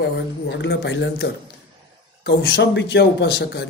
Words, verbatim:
वागणं पाहिल्यानंतर कौशांबीच्या उपासकांनी